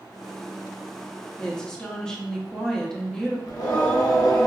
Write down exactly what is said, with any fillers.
It's astonishingly quiet and beautiful.